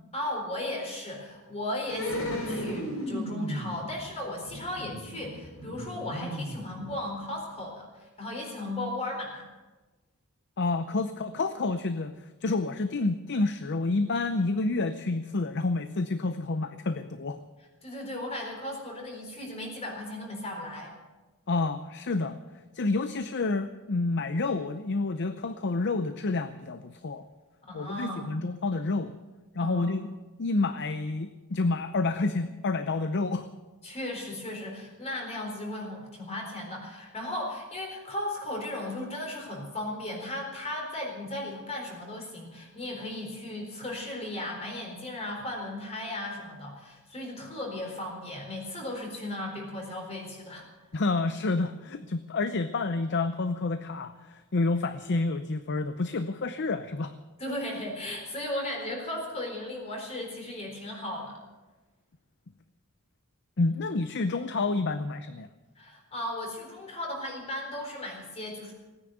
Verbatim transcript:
啊，我也是，我也喜欢去就中超，但是呢，我西超也去。比如说，我还挺喜欢逛 Costco 的，然后也喜欢逛沃尔玛。啊，Costco Costco 去的，就是我是定定时，我一般一个月去一次，然后每次去 Costco 买特别多。对对对，我感觉 Costco 真的，一去就没几百块钱，根本下不来。啊，是的，就是尤其是嗯买肉，因为我觉得 Costco 肉的质量比较不错，我不太喜欢中超的肉，然后我就一买就买二百块钱二百刀的肉。确实确实，那那样子就会很挺花钱的。然后因为 Costco 这种就是真的是很方便，它它在你在里头干什么都行，你也可以去测视力呀、买眼镜啊、换轮胎呀什么的，所以就特别方便。每次都是去那儿被迫消费去的。啊，是的，就而且办了一张 Costco 的卡，又有返现又有积分的，不去也不合适啊，是吧？对，所以我感觉 Costco 的盈利模式其实也挺好的。嗯，那你去中超一般都买什么呀？啊，我去中超的话，一般都是买一些就是